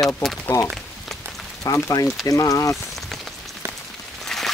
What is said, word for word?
ポップコーンパンパンいってます。